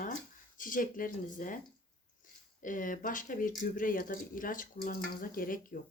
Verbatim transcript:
çiçeklerinize başka bir gübre ya da bir ilaç kullanmanıza gerek yok.